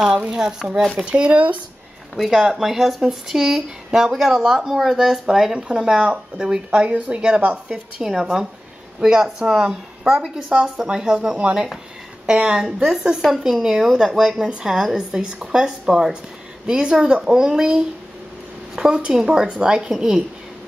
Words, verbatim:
Uh, we have some red potatoes. We got my husband's tea. Now we got a lot more of this, but I didn't put them out. We, I usually get about fifteen of them. We got some barbecue sauce that my husband wanted. And this is something new that Wegmans had, is these Quest bars. These are the only protein bars that I can eat.